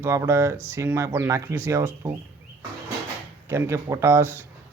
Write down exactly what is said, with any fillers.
તો આપણે સિંગમાં પણ નાખવી છે આ વસ્તુ, કેમ કે પોટાશ